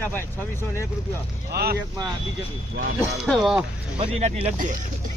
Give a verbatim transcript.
ભાઈ છવ્વીસો ને એક રૂપિયા એક માં બીજેપી બધી નાખી લખજે